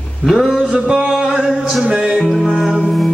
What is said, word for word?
Lose a boy to make the man.